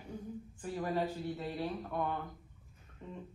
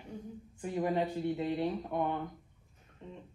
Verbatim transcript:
Mm-hmm. So you weren't actually dating, or? Mm.